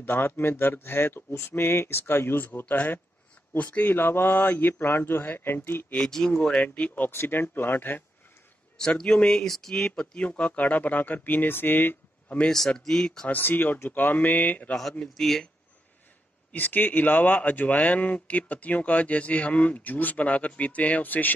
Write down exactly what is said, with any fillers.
दांत में दर्द है तो उसमें इसका यूज़ होता है। उसके अलावा ये प्लांट जो है एंटी एजिंग और एंटी ऑक्सीडेंट प्लांट है। सर्दियों में इसकी पत्तियों का काढ़ा बनाकर पीने से हमें सर्दी, खांसी और जुकाम में राहत मिलती है। इसके अलावा अजवाइन की पत्तियों का जैसे हम जूस बनाकर पीते हैं उससे